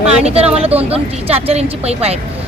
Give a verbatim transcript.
पाणी तर आम्हाला दोन दोन चार चार इंची पाईप आहेत.